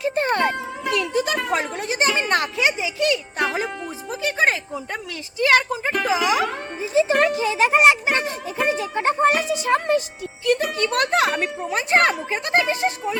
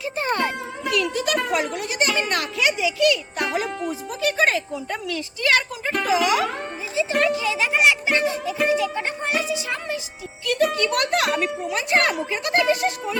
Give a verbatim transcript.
খেতে হয়, কিন্তু তোর ফলগুলো যদি আমি না খেয়ে দেখি তাহলে বুঝবো কি করে কোনটা মিষ্টি আর কোনটা টক? দিদি তোর খেয়ে দেখা লাগবে না, এখানে যে কটা ফল আছে সব মিষ্টি। কিন্তু কি বলতো, আমি প্রমাণ ছাড়া মুখের কথা বিশ্বাস করি